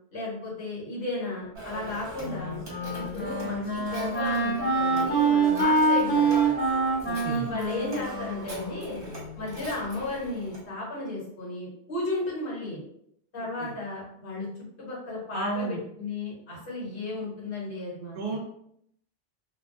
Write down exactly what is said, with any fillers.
లేకపోతే ఇదేనా అలా కాకుండా వాళ్ళు ఏం చేస్తారంటే అండి మధ్యలో అమ్మవారిని స్థాపన చేసుకొని పూజ ఉంటుంది మళ్ళీ. తర్వాత వాళ్ళు చుట్టుపక్కల పాటలు అవును. పెట్టుకొని అసలు ఏముంటుందండి అది మాత్రం.